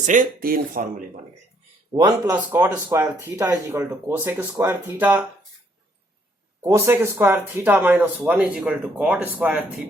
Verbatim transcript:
से तीन फॉर्मूले बन गए। One plus cot square theta is equal to cosec square theta, cosec square theta minus one is equal to cot square theta